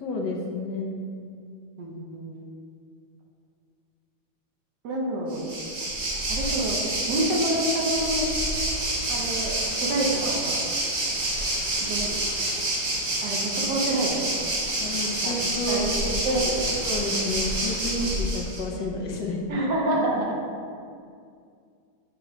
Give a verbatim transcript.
そうですね。うん。なんだろう。あれでも私、電車の乗り方の、あれ、世代とかだったんですよ。で、あれ、ずっと変わってないですよね。えっと、そうですね。にじゅうにてんひゃくパーセントですね。